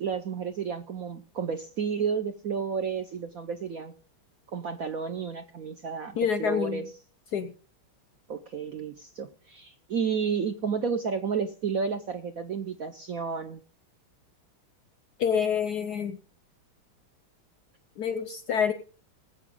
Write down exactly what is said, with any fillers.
las mujeres irían como con vestidos de flores y los hombres irían con pantalón y una camisa y de una flores. Camisa. Sí. Ok, listo. ¿Y, ¿Y cómo te gustaría como el estilo de las tarjetas de invitación? Eh, me gustaría,